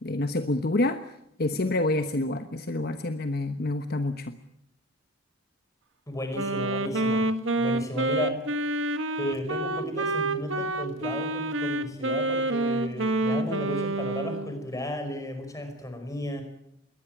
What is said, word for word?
de, no sé, cultura, eh, siempre voy a ese lugar. Ese lugar siempre me, me gusta mucho. Buenísimo, buenísimo, buenísimo. Mira, eh, tengo un poquito de sentimiento encontrado con, con mi ciudad porque me da muchos panoramas culturales, mucha gastronomía.